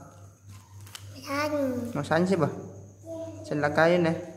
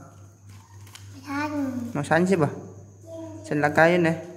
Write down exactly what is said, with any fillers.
Xanh. Màu xanh chứ bà. Xanh lá cây nè.